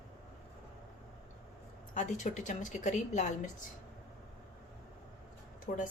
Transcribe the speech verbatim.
आधी छोटी चम्मच के करीब लाल मिर्च, थोड़ा